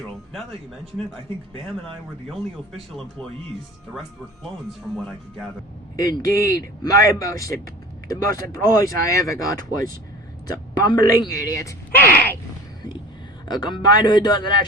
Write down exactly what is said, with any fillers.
Now that you mention it, I think Bam and I were the only official employees. The rest were clones from what I could gather. Indeed, my most, the most employees I ever got was the bumbling idiot. Hey! A combiner who doesn't actually